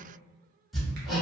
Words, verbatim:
(no speech)